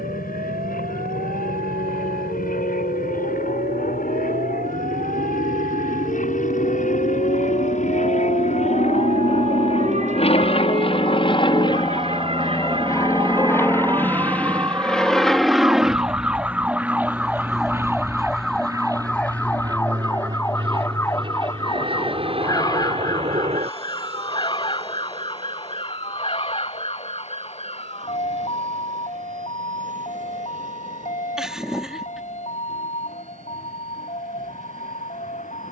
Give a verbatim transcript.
(no speech)